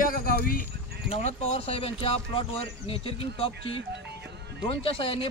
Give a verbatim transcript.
या गावी नवनाथ पवार साहेब यांच्या प्लॉटवर नेचर किंग टॉपची ड्रोनच्या साहाय्याने